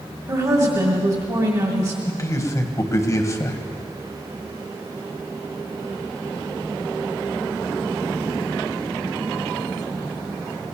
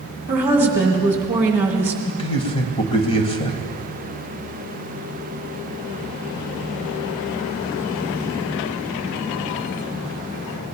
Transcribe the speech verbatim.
Her husband was pouring out his... What do you think will be the effect?